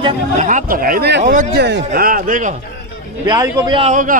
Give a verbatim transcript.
हाथ तो खाई दे। हाँ देखो ब्याज को ब्याह होगा।